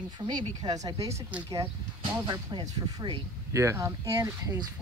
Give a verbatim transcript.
for me because I basically get all of our plants for free. Yeah. Um, and it pays for